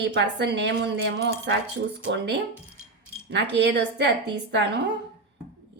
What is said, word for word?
ఈ person name ఉందేమో ఒకసారి చూసుకోండి. నాకు ఏది వస్తే అది తీస్తాను.